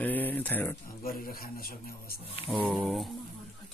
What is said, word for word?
ए thyroid गरेर खान सक्ने अवस्था हो।